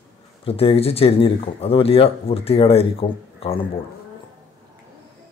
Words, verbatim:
പ്രത്യേകിച്ച് ചെരിഞ്ഞിരിക്കും. അത് വലിയ വൃത്തികേടായിരിക്കും കാണുമ്പോൾ.